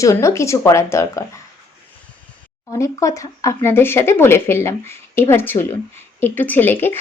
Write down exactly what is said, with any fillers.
জন্য কিছু করার দরকার। অনেক কথা আপনাদের সাথে বলে ফেললাম, এবার চলুন একটু ছেলেকে